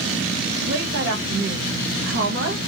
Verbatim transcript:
Late that afternoon. How much?